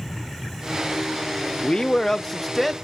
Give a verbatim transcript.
We were of substantial